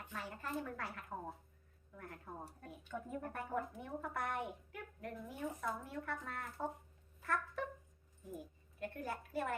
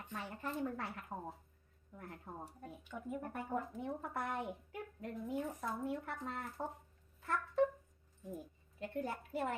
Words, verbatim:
ใหม่นะคะให้มือใหม่หัดห่อมือใหม่หัดห่อกดนิ้วเข้าไปกดนิ้วเข้าไปตึ๊บหนึ่งนิ้วสองนิ้วพับมาครบพับตึ๊บนี่จะขึ้นแล้วเรียกว่าอะไร